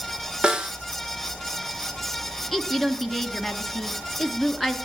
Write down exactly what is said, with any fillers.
If you don't behave, Your Majesty, his blue eyes